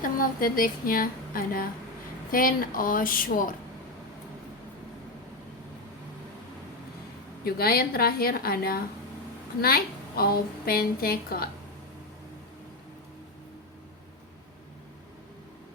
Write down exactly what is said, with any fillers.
Some of the decknya ada thin or short. Juga yang terakhir ada Knight of Pentacles.